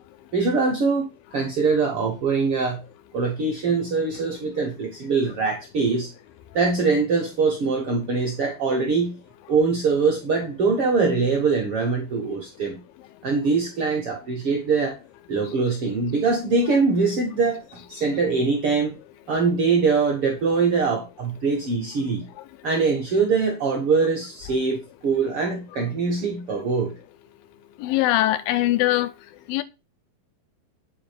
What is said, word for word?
We should also consider the offering uh, colocation services with a flexible rack space. That's rentals for small companies that already own servers but don't have a reliable environment to host them. And these clients appreciate the local hosting because they can visit the center anytime and they de- deploy the up- upgrades easily and ensure their hardware is safe, cool, and continuously powered. Yeah, and uh, you